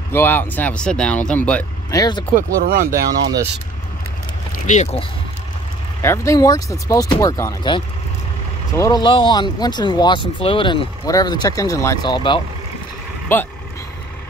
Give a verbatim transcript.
go out and have a sit down with them. But here's a quick little rundown on this vehicle. Everything works that's supposed to work on it, okay? It's a little low on windshield washing fluid and whatever the check engine light's all about. But